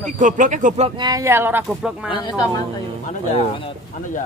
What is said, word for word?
Iki goblok, goblok ngeyel ora goblok manut. Mana ya? Anu ya.